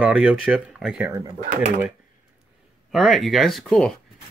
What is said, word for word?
audio chip. I can't remember. Anyway. All right, you guys. Cool.